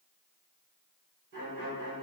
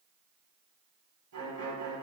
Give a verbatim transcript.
(no speech)